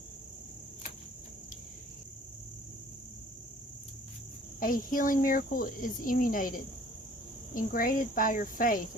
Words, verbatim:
A healing miracle is emanated, ingraded by your faith,